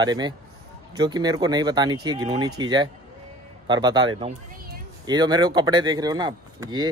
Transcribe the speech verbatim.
बारे में, जो कि मेरे को नहीं बतानी चाहिए, घिनौनी चीज़ है, पर बता देता हूँ। ये जो मेरे को कपड़े देख रहे हो ना, ये